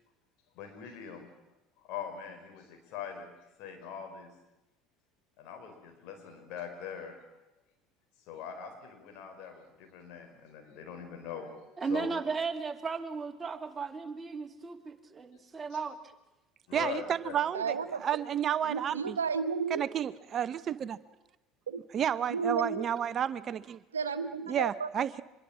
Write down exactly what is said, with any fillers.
But William, oh man, he was excited, saying all this. And I was just listening back there. So I, I still went out there with a different name, and then they don't even know. And so, then at the end, they probably will talk about him being stupid and sell out. Yeah, right. He turned around and, and Nya White Army, kind of king. Uh, listen to that. Yeah, white, uh, white, Nya White Army, kind of king. Yeah, I.